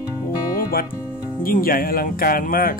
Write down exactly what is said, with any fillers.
โอ้วัดยิ่งใหญ่อลังการมาก